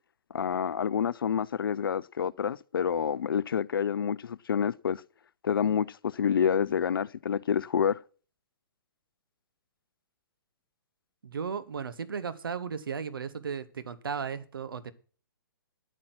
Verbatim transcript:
Ah, algunas son más arriesgadas que otras, pero el hecho de que haya muchas opciones, pues te da muchas posibilidades de ganar si te la quieres jugar. Yo, bueno, siempre me causaba curiosidad que por eso te, te contaba esto, o te